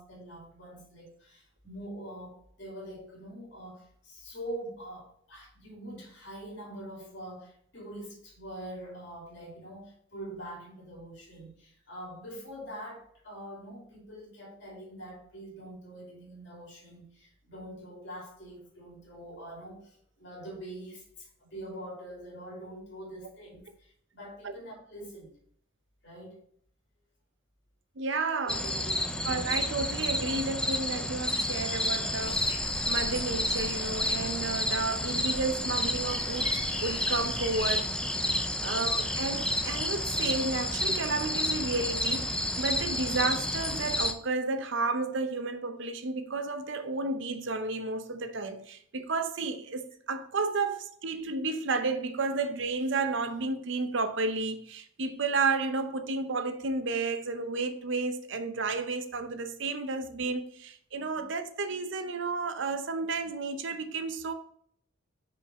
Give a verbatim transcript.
their loved ones, like more uh, they were like you know uh, so uh, huge high number of uh, tourists were uh, like you know pulled back into the ocean. Uh, before that, uh, you know people kept telling that please don't throw anything in the ocean, don't throw plastics, don't throw uh, no uh, the wastes, beer bottles and all, don't throw these things, but people never listened, right? Yeah, of course, I totally agree the thing that you have shared about the mother nature, you know, and uh, the illegal smuggling of goods would come forward. Uh, and I would say natural calamity is a reality, but the disasters that occurs that harms the human population because of their own deeds only most of the time. Because see, it's, of course the street would be flooded because the drains are not being cleaned properly. People are, you know, putting polythene bags and wet waste and dry waste onto the same dustbin. You know, that's the reason, you know, uh, sometimes nature became so